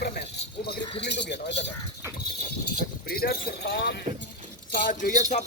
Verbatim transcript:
क्रम है वो बकरी खुद तो गया था ब्रीडर साहब साथ जो ये साहब